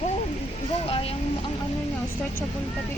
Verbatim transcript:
Oh, go ay ang, ang ano niya, stretchable pati.